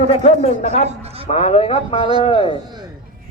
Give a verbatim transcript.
จะเข้มหนึ่งนะครับมาเลยครับมาเลย